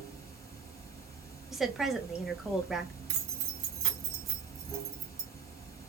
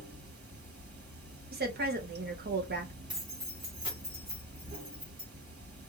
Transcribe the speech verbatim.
she said presently in her cold, rapid.